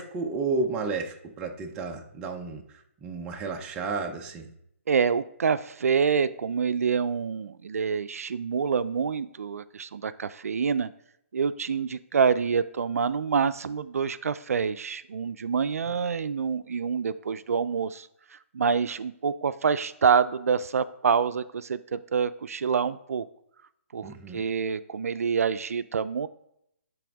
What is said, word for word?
ou maléfico para tentar dar um uma relaxada, assim? É, o café, como ele é um ele é estimula muito a questão da cafeína, eu te indicaria tomar no máximo dois cafés, um de manhã e num e um depois do almoço, mas um pouco afastado dessa pausa que você tenta cochilar um pouco, Uhum. porque como ele agita muito